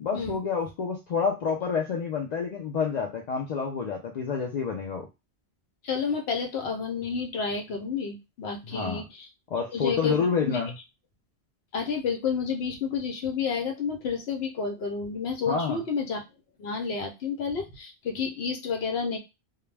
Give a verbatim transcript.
बस हो गया, उसको बस थोड़ा प्रॉपर वैसा नहीं बनता है, लेकिन बन जाता है, काम चलाऊ हो जाता है, पिज्जा जैसे ही बनेगा वो। चलो मैं पहले तो अवन में ही ट्राई करूंगी, बाकी हाँ, और मुझे फोटो अगर जरूर बीच भेजना। में, अरे बिल्कुल, मुझे बीच में कुछ इश्यू भी आएगा तो मैं फिर से भी कॉल करूंगी। मैं सोच रही हूँ हाँ कि मैं जा, नान ले आती हूँ पहले, क्योंकि ईस्ट वगैरह नहीं